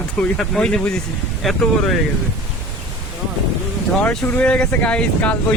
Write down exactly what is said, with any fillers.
বুঝেছি, এত বড় হয়ে গেছে। ঝড় শুরু হয়ে গেছে গাইস, কাল